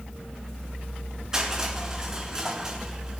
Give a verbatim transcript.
(no speech)